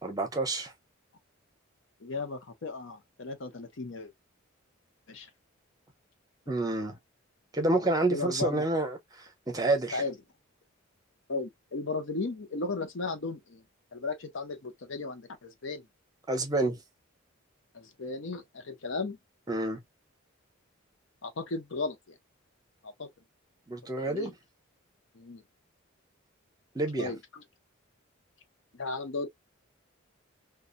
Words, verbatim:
أربعتاشر. إجابة خاطئة. ثلاثة وثلاثين يا باشا. امم كده ممكن عندي كده فرصة إن أربعة أنا نتعادل. تعادل. طيب البرازيليين اللغة الرسمية عندهم إيه؟ خلي بالك أنت عندك برتغالي وعندك أسباني. أسباني. أسباني آخر كلام. امم أعتقد غلط يعني. أعتقد برتغالي. مم. ليبيا. طيب ده العالم دوت